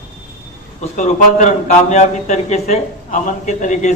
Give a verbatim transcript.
उसका रूपांतरण कामयाबी तरीके से, अमन के तरीके